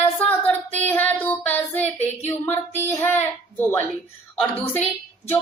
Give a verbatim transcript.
ऐसा करती है तू पैसे पे क्यों मरती है, वो वाली। और दूसरी जो